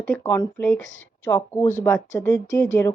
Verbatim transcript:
cornflakes Chocos বাচ্চাদের যে যেরকম